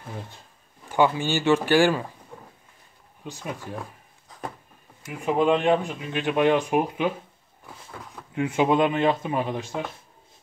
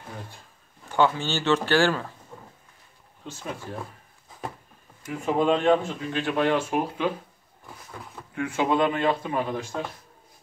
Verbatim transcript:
Evet. Tahmini dört gelir mi? Kısmet ya. Dün sobalar yakmıştık. Dün gece bayağı soğuktu. Dün sobalarını yaktım arkadaşlar.